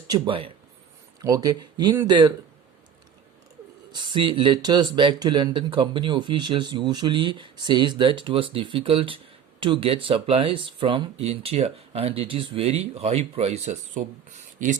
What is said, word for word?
Bayern. Okay, in their see letters back to London, company officials usually says that it was difficult to get supplies from India and it is very high prices. So East